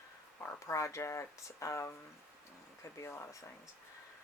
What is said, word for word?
or a project. Um, it could be a lot of things.